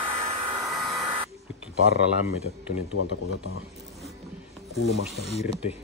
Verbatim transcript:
Nyt on tarra lämmitetty, niin tuolta kun otetaan kulmasta irti,